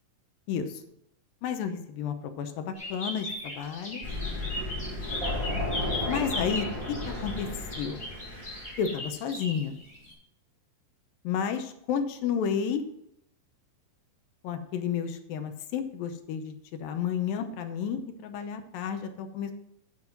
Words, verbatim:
Isso. Mas eu recebi uma proposta bacana de trabalho mas aí, que que aconteceu? Eu estava sozinha. Mas continuei com aquele meu esquema, sempre gostei de tirar a manhã para mim e trabalhar à tarde até o começo